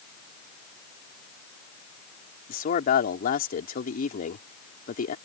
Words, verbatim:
The sore battle lasted till the evening, but the